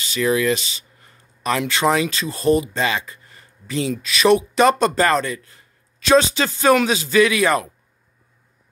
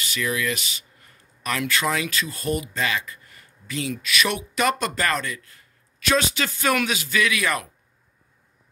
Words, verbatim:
serious. I'm trying to hold back being choked up about it just to film this video.